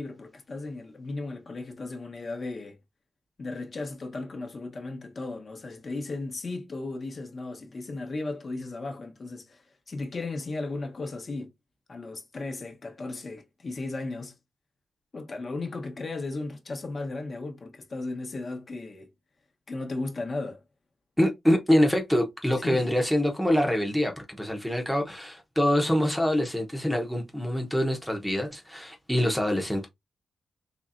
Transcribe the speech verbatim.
libre, porque estás en el mínimo en el colegio, estás en una edad de, de rechazo total con absolutamente todo, ¿no? O sea, si te dicen sí, tú dices no, si te dicen arriba, tú dices abajo. Entonces, si te quieren enseñar alguna cosa así, a los trece catorce dieciséis años, puta, lo único que creas es un rechazo más grande aún, porque estás en esa edad que, que no te gusta nada. Mm, mm, Y en efecto, lo que Sí, vendría sí, siendo como la rebeldía, porque pues al fin y al cabo todos somos adolescentes en algún momento de nuestras vidas y los adolescentes